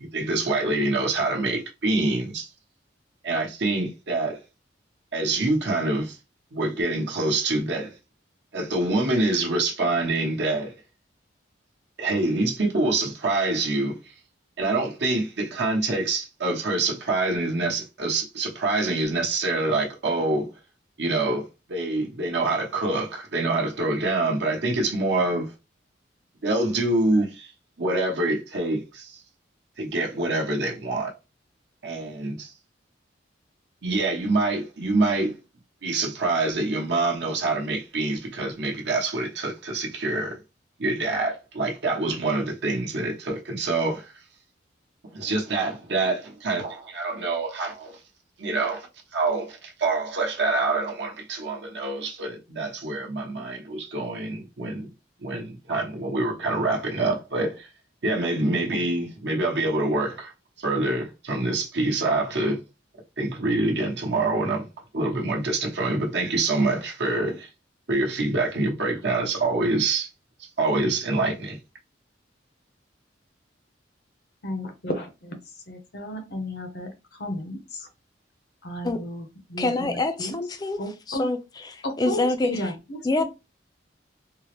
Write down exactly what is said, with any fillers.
You think this white lady knows how to make beans. And I think that as you kind of were getting close to that, that the woman is responding that, hey, these people will surprise you. And I don't think the context of her surprising is, nece- uh, surprising is necessarily like, oh, you know, they they know how to cook, they know how to throw down. But I think it's more of they'll do whatever it takes to get whatever they want. And yeah, you might you might be surprised that your mom knows how to make beans because maybe that's what it took to secure your dad. Like that was one of the things that it took. And so it's just that that kind of thing. I don't know how, you know, how far I'll flesh that out. I don't want to be too on the nose, but that's where my mind was going when when time when we were kind of wrapping up. But yeah, maybe maybe maybe I'll be able to work further from this piece. I have to, I think, read it again tomorrow when I'm a little bit more distant from it. But thank you so much for for your feedback and your breakdown. It's always it's always enlightening. Thank you. If there aren't any other comments, I will. Can I add something? Oh, Sorry, oh, is that okay? Yeah.